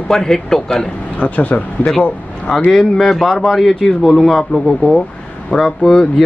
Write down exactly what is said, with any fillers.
Super hit token है। अच्छा sir, देखो अगेन मैं बार बार ये चीज़ बोलूँगा आप लोगों को, और आप